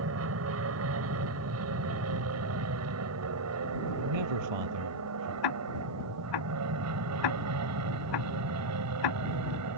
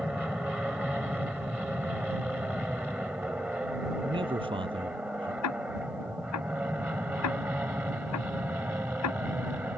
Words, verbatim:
Never, father.